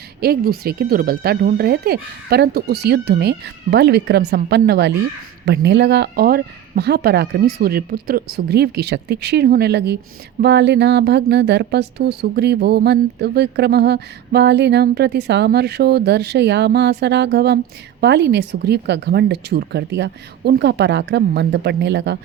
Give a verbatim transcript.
एक दूसरे की दुर्बलता ढूंढ रहे थे, परंतु उस युद्ध में बल विक्रम संपन्न वाली बढ़ने लगा और महापराक्रमी सूर्यपुत्र सुग्रीव की शक्ति क्षीण होने लगी। वालिना भग्न दर्पस्तु सुग्रीवो मंत विक्रमः वालिनं प्रति सामर्शो दर्शयामास राघवम। वाली ने सुग्रीव का घमंड चूर कर दिया, उनका पराक्रम मंद पड़ने लगा।